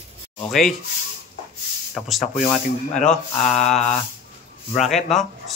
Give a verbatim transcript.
Okay. Tapos na po yung ating ano, uh, bracket, no?